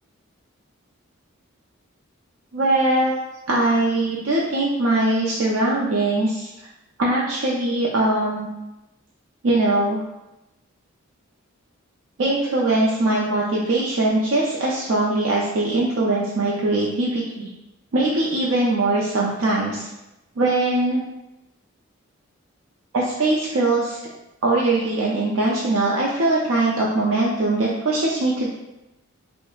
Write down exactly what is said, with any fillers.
Well, I do think my surroundings actually, um, you know, influence my motivation just as strongly as they influence my creativity. Maybe even more sometimes. When a space feels orderly and intentional, I feel a kind of momentum that pushes me to